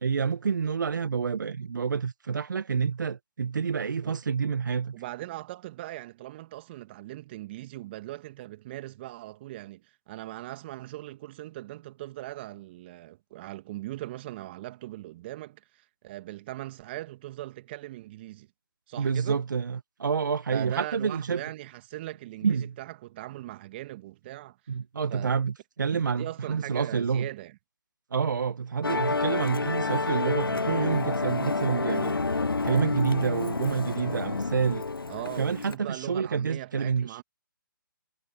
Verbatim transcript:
هي ممكن نقول عليها بوابه، يعني بوابه تفتح لك ان انت تبتدي بقى ايه فصل جديد من حياتك. وبعدين اعتقد بقى يعني طالما انت اصلا اتعلمت انجليزي وبقى دلوقتي انت بتمارس بقى على طول يعني. انا انا اسمع ان شغل الكول سنتر ده انت بتفضل قاعد على ال- على الكمبيوتر مثلا او على اللابتوب اللي قدامك بالثمان ساعات وتفضل تتكلم انجليزي، صح كده؟ بالظبط اه اه حقيقي فده حتى في لوحده الشركه. يعني يحسن لك الانجليزي بتاعك والتعامل مع اجانب وبتاع. اه ف... تتعب بتتكلم مع فدي اصلا المتحدث الاصلي حاجة للغه. زيادة يعني. اه اه بتتحدث بتتكلم عن المتحدث الاصلي للغه، فطول اليوم بتكسب بتكسب يعني كلمات جديده وجمل جديده امثال. اه كمان وتشوف حتى في بقى اللغة الشغل كان في ناس العامية بتتكلم بتاعتهم. انجلش.